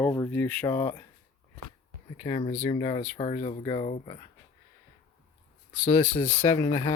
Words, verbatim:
Overview shot. The camera zoomed out as far as it'll go, but so this is seven and a half